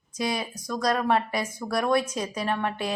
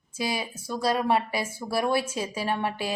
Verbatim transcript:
જે સુગર માટે સુગર હોય છે તેના માટે